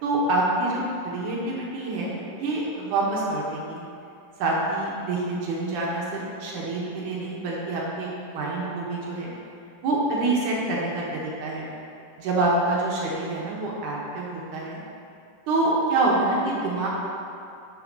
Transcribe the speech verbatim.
तो आपकी जो क्रिएटिविटी है, ये वापस लौटेगी। साथ ही देखिए जिम जाना सिर्फ़ शरीर के लिए नहीं बल्कि आपके माइंड को भी जो है, वो रीसेट करने का तरीका है। जब आपका जो शरीर है ना वो एक्टिव होता है, तो क्या होगा ना कि दिमाग